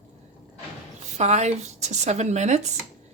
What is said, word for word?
five to seven minutes